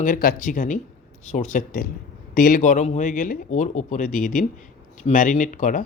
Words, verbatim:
সঙ্গে কাচ্চিঘানি সরষের তেল তেল গরম হয়ে গেলে ওর ওপরে দিয়ে দিন ম্যারিনেট করা